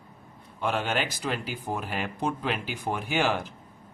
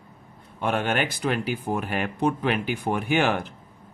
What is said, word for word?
और अगर x twenty four है, पुट ट्वेंटी फोर हियर।